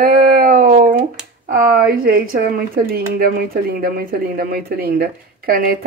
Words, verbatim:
Ai, gente, ela é muito linda, muito linda, muito linda, muito linda. Caneta